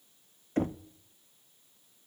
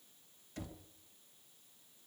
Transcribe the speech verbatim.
(no speech)